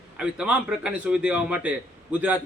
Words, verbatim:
આવી તમામ પ્રકારની સુવિધાઓ માટે ગુજરાત